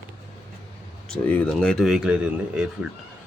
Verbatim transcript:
So ఈ విధంగా అయితే వెహికల్ అయితే ఉంది. Air filter